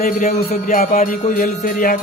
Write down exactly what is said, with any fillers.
व्यापारी को जेल से रिहा